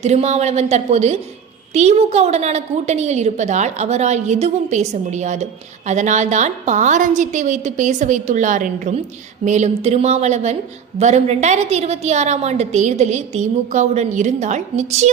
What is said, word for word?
திருமாவளவன் தற்போது திமுகவுடனான கூட்டணியில் இருப்பதால் அவரால் எதுவும் பேச முடியாது. அதனால்தான் பாரஞ்சித்தை வைத்து பேச வைத்துள்ளார் என்றும், மேலும் திருமாவளவன் வரும் இரண்டாயிரத்தி இருபத்தி ஆறாம் ஆண்டு தேர்தலில் திமுகவுடன் இருந்தால் நிச்சயம்